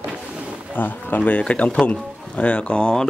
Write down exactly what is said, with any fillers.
À, còn về cách đóng thùng, đây là có